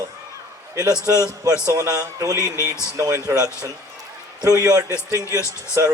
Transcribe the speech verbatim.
illustrious persona truly needs no introduction. Through your distinguished service